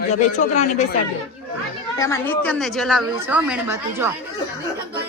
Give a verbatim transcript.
જો બે છોકરાની બેસાડી એમાં નિત્યમ ને જલાવી છો મીણબત્તી જો